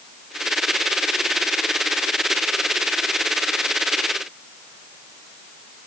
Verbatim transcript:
(no speech)